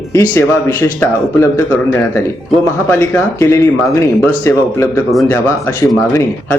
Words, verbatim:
ही सेवा विशेषतः उपलब्ध करून देण्यात आली व महापालिका केलेली मागणी बस सेवा उपलब्ध करून द्यावा अशी मागणी